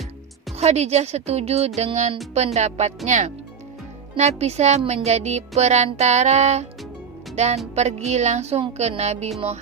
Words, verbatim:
Khadijah setuju dengan pendapatnya. Nafisah menjadi perantara dan pergi langsung ke Nabi Muhammad